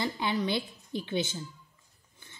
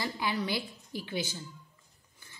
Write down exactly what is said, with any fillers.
and make equation.